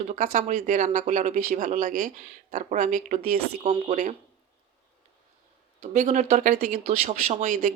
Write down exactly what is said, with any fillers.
শুধু কাঁচামরিচ দিয়ে রান্না করলে আরও বেশি ভালো লাগে। তারপর আমি একটু দিয়েছি কম করে। তো বেগুনের তরকারিতে কিন্তু সব সময় দেখ